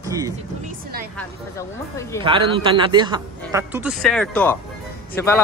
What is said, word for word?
aqui. Se tu me ensinar errado e fazer alguma coisa errada... Cara, não tá nada errado. É. Tá tudo certo, ó. Você vai lá.